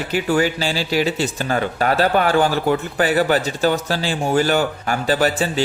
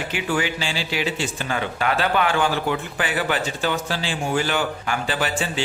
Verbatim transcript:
Two eight nine eight ఏడైతే ఇస్తున్నారు. దాదాపు ఆరు వందల కోట్లకు పైగా బడ్జెట్ తో వస్తున్న ఈ మూవీలో అమితాబ్ బచ్చన్